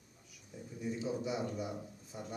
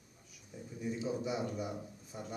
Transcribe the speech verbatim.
di ricordarla, farla